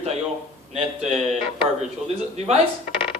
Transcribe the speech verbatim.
tayo net uh, curvature device.